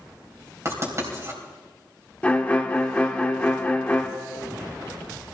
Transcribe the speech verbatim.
(no speech)